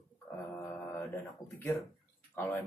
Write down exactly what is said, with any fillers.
uh, dan aku pikir kalau